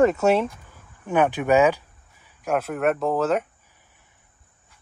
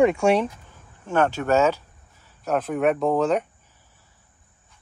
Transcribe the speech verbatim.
Pretty clean, not too bad. Got a free Red Bull with her.